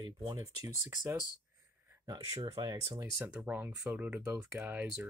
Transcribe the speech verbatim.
one of two success. Not sure if I accidentally sent the wrong photo to both guys or